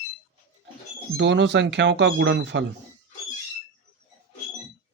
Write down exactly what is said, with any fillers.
दोनों संख्याओं का गुणनफल।